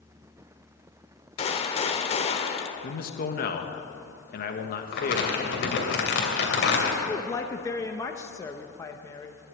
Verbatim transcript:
We must go now, and I will not fail you. I would like to bury in March, sir, replied Mary.